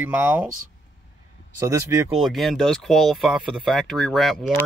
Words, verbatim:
miles. So this vehicle again does qualify for the factory wrap warranty.